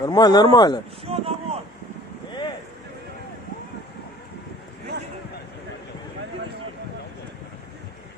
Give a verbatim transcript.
Нормально, нормально.